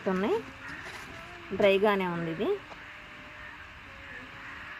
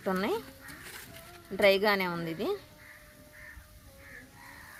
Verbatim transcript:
ఉన్నాయి, డ్రైగానే ఉంది ఇది.